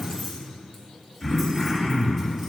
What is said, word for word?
(no speech)